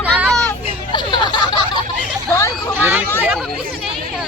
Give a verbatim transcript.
বল ঘুমায় কিছু নেই